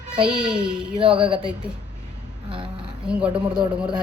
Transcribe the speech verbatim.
ಕೈ ಇದಾಗತ್ತೈತಿ ಹಿಂಗೆ ಒಡ್ಡು ಮುರ್ದು ಒಡ್ಡು ಮುರ್ದು